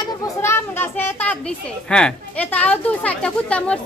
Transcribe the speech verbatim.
বছর আম গাছে তার দিছে হ্যাঁ এটাও দুই চারটা কুত্তা